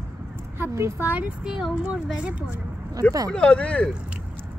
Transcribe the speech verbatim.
Happy Father's Day almost very important.